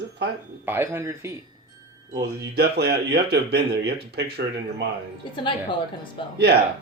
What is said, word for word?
Is it five? Five hundred feet. Well, you definitely have, you have to have been there. You have to picture it in your mind. It's a Nightcrawler yeah. kind of spell. Yeah.